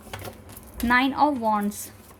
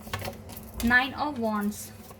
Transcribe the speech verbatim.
Nine of Wands.